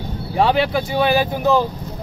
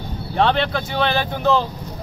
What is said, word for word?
యాభై ఒక్క జీవో ఏదైతుందో